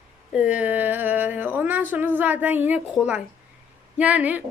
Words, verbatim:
Ee, ondan sonra zaten yine kolay. Yani